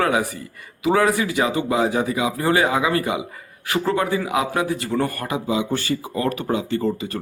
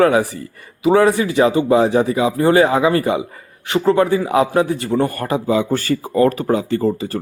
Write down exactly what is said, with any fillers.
রাশি, তুলা রাশির জাতক বা জাতিকা আপনি হলে আগামীকাল শুক্রবার দিন আপনাদের জীবনে হঠাৎ বা আকস্মিক অর্থপ্রাপ্তি ঘটতে চলেছে।